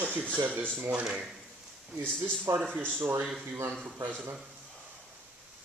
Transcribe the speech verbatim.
What you've said this morning, is this part of your story if you run for president?